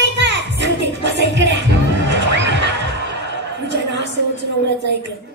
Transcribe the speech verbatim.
सांगते बसा इकडे. तुझ्या नासावरचं नवऱ्याचं ऐकलं.